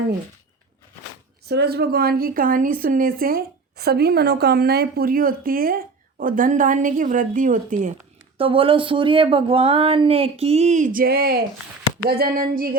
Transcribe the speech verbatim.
सूरज भगवान की कहानी सुनने से सभी मनोकामनाएं पूरी होती है और धन धान्य की वृद्धि होती है। तो बोलो सूर्य भगवान की जय। गजानन जी